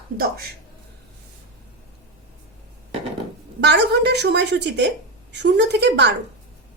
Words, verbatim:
দশ। বারো ঘন্টার সময়সূচিতে শূন্য থেকে বারো